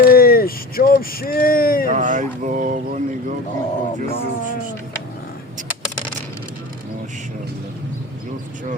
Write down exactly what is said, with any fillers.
çok şiş. Ay baba ne kadar koca. Maşallah. Çok çok.